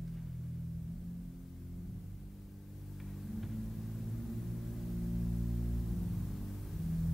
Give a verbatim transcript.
(no speech)